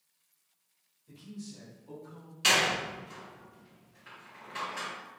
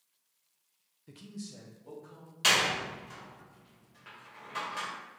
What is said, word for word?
The king said, "O come."